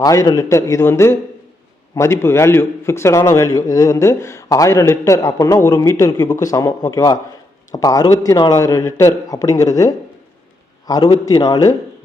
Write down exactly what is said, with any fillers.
ஆயிரம் லிட்டர் இது வந்து மதிப்பு வேல்யூ ஃபிக்ஸடான வேல்யூ. இது வந்து ஆயிரம் லிட்டர் அப்படின்னா ஒரு மீட்டர் கியூபுக்கு சமம். ஓகேவா? அப்போ அறுபத்தி நாலாயிரம் லிட்டர் அப்படிங்கிறது அறுபத்தி நாலு